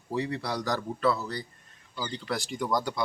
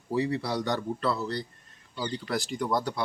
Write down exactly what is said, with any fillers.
ਕੋਈ ਵੀ ਫਲਦਾਰ ਬੂਟਾ ਹੋਵੇ ਆਪਦੀ ਕਪੈਸਿਟੀ ਤੋਂ ਵੱਧ